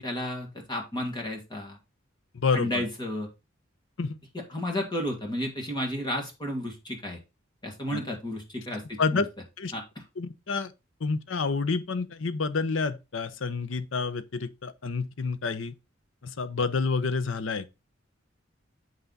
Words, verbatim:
त्याला त्याचा अपमान करायचा, बरोबर. भांडायचं. हे हा माझा कल होता. म्हणजे तशी माझी रास पण वृश्चिक आहे. ते असं अच्छा. म्हणतात वृश्चिक रासेची बदल माणसं हां. तुमच्या तुमच्या आवडी पण काही बदलल्यात का? संगीता व्यतिरिक्त आणखीन काही असा बदल वगैरे झालाय?